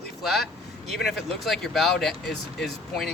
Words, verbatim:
flat, even if it looks like your bow is is pointing